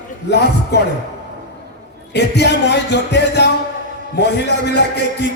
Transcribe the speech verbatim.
লাভ কৰে। এতিয়া মই যতে যাওঁ মহিলাবিলাকে কি